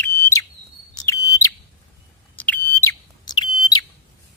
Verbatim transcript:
(no speech)